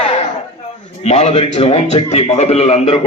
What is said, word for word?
మాల ధరించిన ఓం శక్తి మగపిల్లలు అందరూ